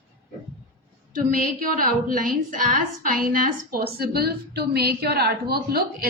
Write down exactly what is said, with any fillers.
to make your outlines as fine as possible, to make your artwork look